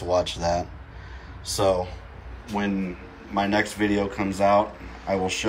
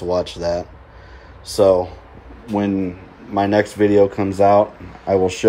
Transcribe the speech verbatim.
to watch that. So when my next video comes out, I will show